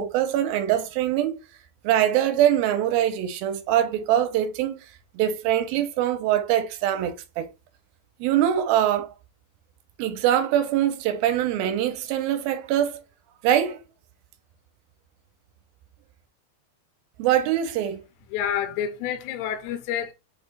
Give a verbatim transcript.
focus on understanding rather than memorizations, or because they think differently from what the exam expect. You know, uh, exam performance depend on many external factors, right? What do you say? Yeah, definitely what you said.